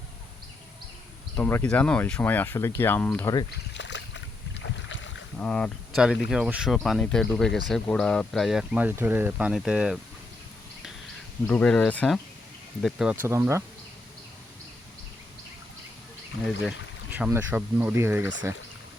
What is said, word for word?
তোমরা কি জানো এই সময় আসলে কি আম ধরে? আর চারিদিকে অবশ্য পানিতে ডুবে গেছে, গোড়া প্রায় এক মাস ধরে পানিতে ডুবে রয়েছে, দেখতে পাচ্ছ তোমরা। এই যে সামনে সব নদী হয়ে গেছে।